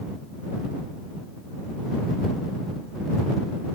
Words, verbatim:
(no speech)